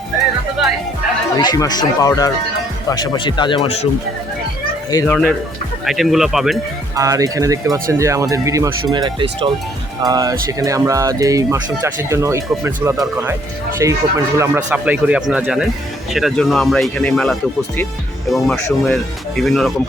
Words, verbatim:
ঋষি mushroom powder, পাশাপাশি তাজা mushroom, এই ধরনের আইটেমগুলো পাবেন। আর এখানে দেখতে পাচ্ছেন যে আমাদের বিডি মাশরুমের একটা স্টল, সেখানে আমরা যেই মাশরুম চাষের জন্য ইকুইপমেন্টসগুলো দরকার হয় সেই ইকুইপমেন্টসগুলো আমরা সাপ্লাই করি, আপনারা জানেন। সেটার জন্য আমরা এখানে মেলাতে উপস্থিত এবং মাশরুমের বিভিন্ন রকম